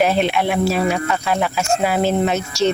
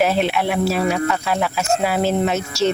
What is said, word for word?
dahil alam niyang napakalakas namin mag-chill.